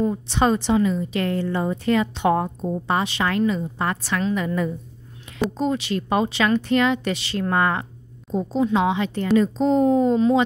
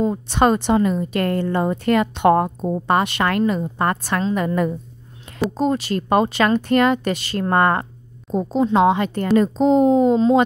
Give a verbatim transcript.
chơi cho nữ để lỡ theo thọ của bà sái nữ bà trắng nữ nữ cô chỉ bảo trắng theo để xí mà cô cô nó hay tiền nữ cô mua